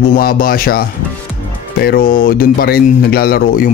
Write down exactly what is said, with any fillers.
bumaba siya pero dun pa rin naglalaro yung